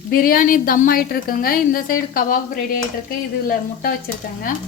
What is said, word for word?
பிரியாணி தம் ஆகிட்டு இருக்குங்க. இந்த சைடு கபாப் ரெடி ஆகிட்டு இருக்கு. இதில் முட்டை வச்சுருக்கேங்க.